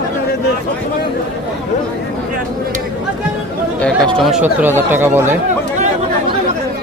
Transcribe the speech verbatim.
Customer সত্তর হাজার টাকা বলে।